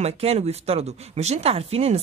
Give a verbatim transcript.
مكان ويفترضوا. مش انت عارفين ان